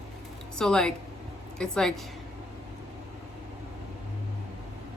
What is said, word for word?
So like, it's like,